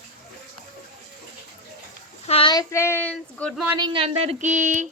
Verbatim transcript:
Hi friends, good morning అందరికీ.